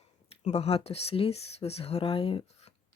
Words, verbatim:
багато сліз згорає